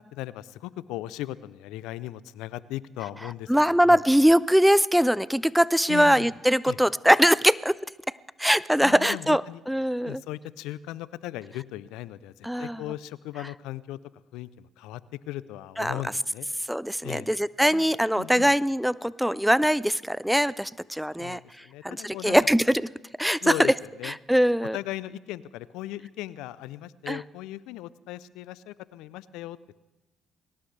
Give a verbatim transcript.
ってなれば、すごくこうお仕事のやりがいにも繋がっていくとは思うんですけまあまあまあ、ども。微力ですけどね、結局私は言っうん、てるこええ。とを伝えるだけなのでね。ただ、いや、でもほんとに、そう、うん、うん。そういった中間の方がいるといないのでは、絶対こうああ。職場の環境とか雰囲気も変わってくるとはああ、まあ、思うんですね。そうですね。で、ええ。絶対にあの、おうんうん。互いにのことを言わないですからね、私たちはね。そうですね。あの、ただそれ契約もうなんかがあるので。そそうでうです。すよね。おうん。互いの意見とかでこういう意見がありましたよ、うん。こういう風にお伝えしていらっしゃる方もいましたよって